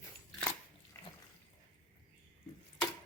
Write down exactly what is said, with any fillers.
(no speech)